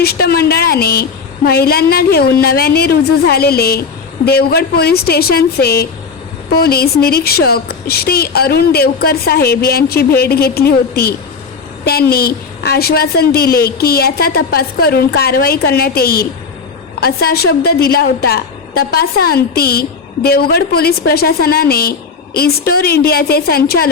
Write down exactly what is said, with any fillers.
शिष्टमंडळाने महिलांना घेऊन नव्याने रुजू झालेले देवगड पोलीस स्टेशनचे पोलीस निरीक्षक श्री अरुण देवकर साहेब यांची भेट घेतली होती। त्यांनी आश्वासन दिले की याचा तपास करून कारवाई करण्यात येईल असा शब्द दिला होता। तपासाअंती देवगड पोलीस प्रशासनाने इस्टोर इंडियाचे संचालक